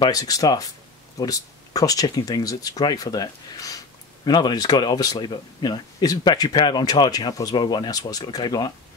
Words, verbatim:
basic stuff, or just cross-checking things, it's great for that. I mean, I've only just got it, obviously, but, you know, it's battery powered, but I'm charging up as well. I've got an S Y, it's got a cable on it.